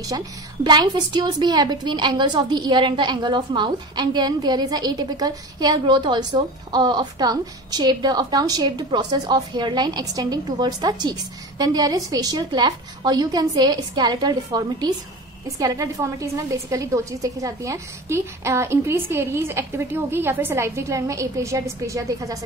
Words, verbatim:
Blind fistules भी है between angles of the ear and the angle of mouth, and then there is a atypical hair growth also uh, of tongue shaped of tongue shaped process of hairline extending towards the cheeks. Then there is facial cleft, or you can say skeletal deformities. Skeletal deformities में basically दो चीज देखी जाती हैं कि increase carries activity होगी या फिर सलाइवरी ग्लैंड में एप्लेजिया डिस्प्लेजिया देखा जा सकता है.